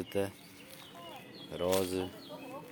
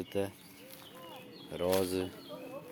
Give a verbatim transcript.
te rozy.